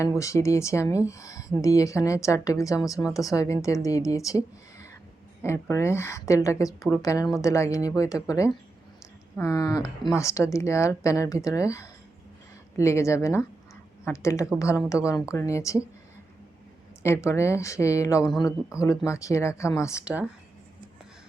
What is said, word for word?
Pan বসিয়ে দিয়েছি আমি, দিয়ে এখানে চার টেবিল চামচের মতো সয়াবিন তেল দিয়ে দিয়েছি। এরপরে তেলটাকে পুরো প্যানের মধ্যে লাগিয়ে নিব, এতে করে মাছটা দিলে আর প্যানের ভিতরে লেগে যাবে না। আর তেলটা খুব ভালো মতো গরম করে নিয়েছি। এরপরে সেই লবণ হলুদ হলুদ মাখিয়ে রাখা মাছটা